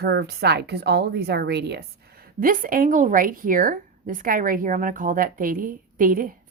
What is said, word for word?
curved side because all of these are radius. This angle right here, this guy right here, I'm going to call that theta, theta,